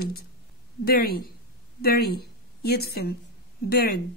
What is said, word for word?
bury bury يدفن buried